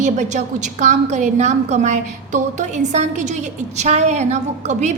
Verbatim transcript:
ये बच्चा कुछ काम करे, नाम कमाए, तो तो इंसान की जो ये इच्छाएं है ना वो कभी